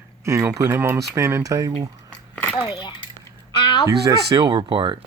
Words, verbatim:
You gonna put him on the spinning table? Oh, yeah. Ow. Use that silver part.